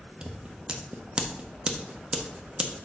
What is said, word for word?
(no speech)